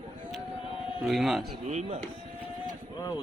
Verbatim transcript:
রুই মাছ রুই মাছ